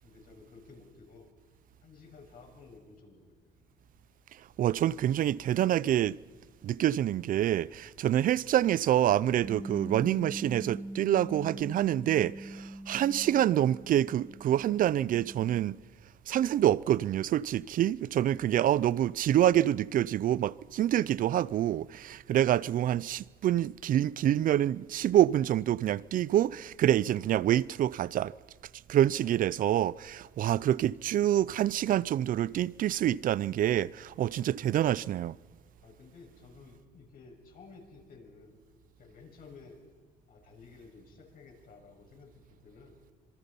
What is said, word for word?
대장은 그렇게 못 뛰고 한 시간 사 분 오 분 정도. 와, 전 굉장히 대단하게 느껴지는 게, 저는 헬스장에서 아무래도 그 러닝머신에서 뛰려고 하긴 하는데 한 시간 넘게 그, 그거 한다는 게 저는 상상도 없거든요, 솔직히. 저는 그게 어, 너무 지루하게도 느껴지고 막 힘들기도 하고, 그래가지고 한 십 분, 길, 길면은 십오 분 정도 그냥 뛰고, 그래 이제는 그냥 웨이트로 가자, 그- 그런 식이라서 와, 그렇게 쭉 한 시간 정도를 뛸 수 있다는 게 어, 진짜 대단하시네요. 아 근데 저도 이렇게 처음에 뛸 때는 그냥 맨 처음에 아, 달리기를 좀 시작해야겠다라고 생각했을 때는